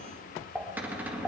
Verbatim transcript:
(no speech)